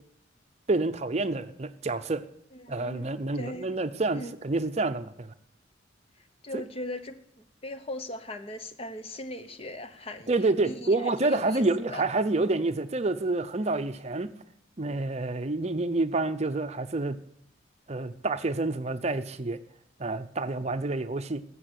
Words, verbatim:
被人讨厌的人角色，呃，那那那对，那这样子嗯。肯定是这样的嘛，对吧？就这觉得这背后所含的呃心理学含义对对对，意义还我我觉得挺有还是有意思的。还还是有点意思。这个是很早以前，呃，一一一帮就是还是呃大学生什么在一起，呃，大家玩这个游戏。